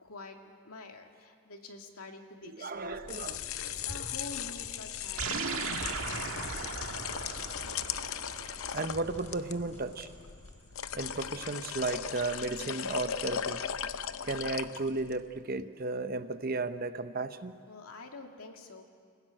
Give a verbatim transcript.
quagmire that's just starting to be experienced. It's a whole new sunshine of responsibility. And what about the human touch? In professions like uh, medicine or therapy, can A I truly replicate uh, empathy and uh, compassion? Well, I don't think so.